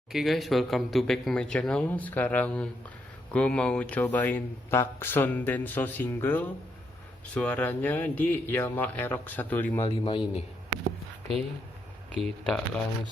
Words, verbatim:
Oke okay guys, welcome to back to my channel. Sekarang gue mau cobain Takson Denso single suaranya di Yamaha Aerox seratus lima puluh lima ini. Oke okay, kita langsung